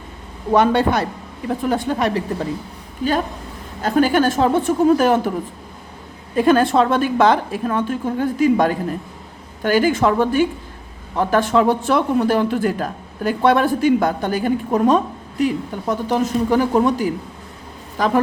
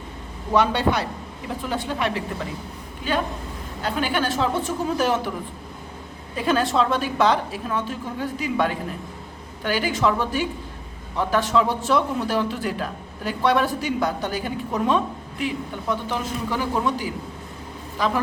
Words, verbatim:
One by five এবার চলে আসলে ফাইভ লিখতে পারি। ক্লিয়ার? এখন এখানে সর্বোচ্চ ক্ষমতায় অন্তরজ, এখানে সর্বাধিক বার, এখানে অন্তরিক কাছে তিনবার, এখানে তাহলে এটাই সর্বাধিক অর্থাৎ সর্বোচ্চ ক্ষমতায় অন্তর যেটা, তাহলে কয়বার আছে? তিনবার, তাহলে এখানে কি করবো? তিন, তাহলে পদার্থ সমীকরণে করবো তিন। তারপর